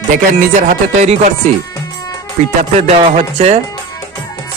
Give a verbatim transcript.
দেখেন নিজের হাতে তৈরি করছি। পিঠাতে দেওয়া হচ্ছে